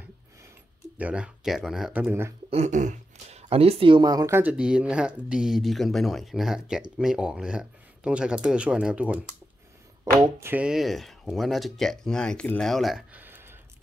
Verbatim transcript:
เดี๋ยวนะแกะก่อนนะฮะแป๊บนึงนะ อันนี้ซีลมาค่อนข้างจะดีนะฮะดีดีเกินไปหน่อยนะฮะแกะไม่ออกเลยฮะต้องใช้คัตเตอร์ช่วยนะครับทุกคนโอเคผมว่าน่าจะแกะง่ายขึ้นแล้วแหละ